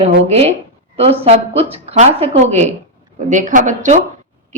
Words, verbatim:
रहोगे तो सब कुछ खा सकोगे। तो देखा बच्चों